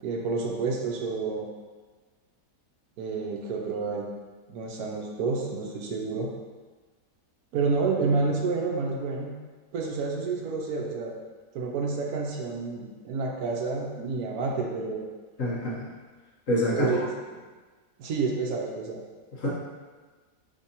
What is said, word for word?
¿Y con los opuestos o eh, qué otro hay? ¿Dónde están los dos? No estoy seguro. Pero no, el man es bueno, el man es bueno. Pues, o sea, eso sí es grosero, o sea, tú no pones esta canción en la casa ni abate, pero, Te pero saca. es- sí, es pesado, es pesado.